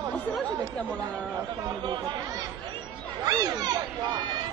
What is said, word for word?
Ma se no ci mettiamo la...